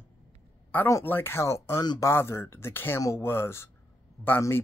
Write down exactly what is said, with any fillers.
I don't like how unbothered the camel was by me